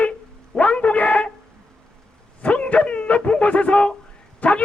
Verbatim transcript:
왕궁의 성전 높은 곳에서 자기